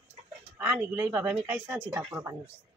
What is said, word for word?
পানিগুলোই পাবে আমি কাইসা আনছি তারপরে পানি উঠছে